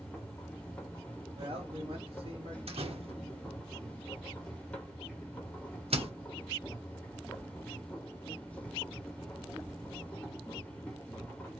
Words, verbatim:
Well, we went to see my...